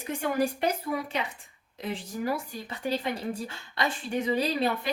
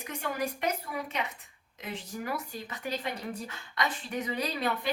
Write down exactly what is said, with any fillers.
est-ce que c'est en espèces ou en carte? euh, Je dis non, c'est par téléphone. Il me dit, ah, je suis désolée, mais en fait,